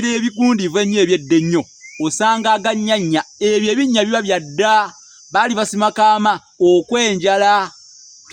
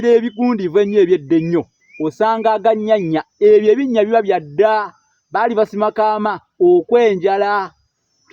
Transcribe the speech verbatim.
ebikundi venye ebyeddenyo osanga aganyanya ebyo ebinnya biba byadda bali basimakaama okwenjala